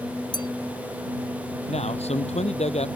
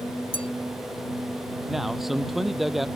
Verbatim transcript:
Now, some twenty dugout